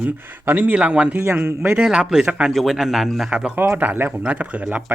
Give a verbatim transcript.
ตอนนี้มีรางวัลที่ยังไม่ได้รับเลยสักอันยกเว้นอันนั้นนะครับแล้วก็ด่านแรกผมน่าจะเผลอรับไป